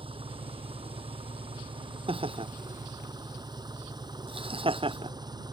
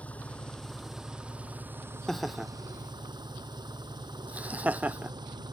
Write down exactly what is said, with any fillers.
(no speech)